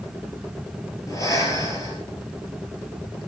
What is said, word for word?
(no speech)